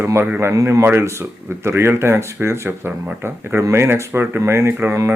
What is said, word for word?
Marketing అన్ని modules with real time experience చెప్తారనమాట. ఇక్కడ మెయిన్ ఎక్స్పర్ట్ మెయిన్ ఇక్కడ ఉన్న